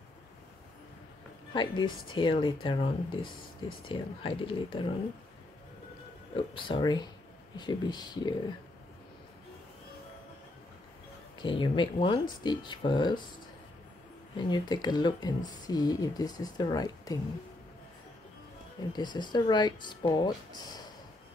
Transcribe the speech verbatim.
hide this tail later on. This this tail, hide it later on. Oops, sorry, it should be here. Okay, you make one stitch first, and you take a look and see if this is the right thing. If this is the right spot,